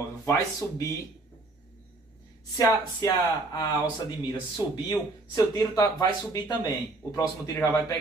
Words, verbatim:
vai subir. Se a, se a, a alça de mira subiu, seu tiro tá, vai subir também. O próximo tiro já vai pegar.